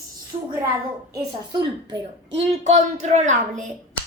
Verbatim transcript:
Su grado es azul, pero incontrolable.